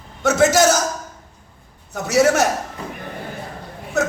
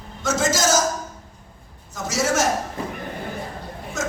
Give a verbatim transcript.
మరి పెట్టారా? అప్పుడు ఏరేమే